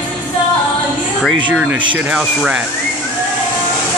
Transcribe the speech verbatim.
Crazier than a shithouse rat.